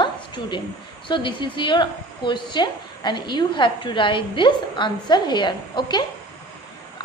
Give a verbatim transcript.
student. So this is your question and you have to write this answer here. Okay.